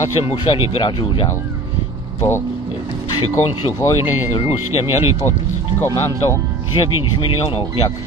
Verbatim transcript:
Polacy musieli brać udział, bo przy końcu wojny ruskie mieli pod komandą dziewięć milionów, jak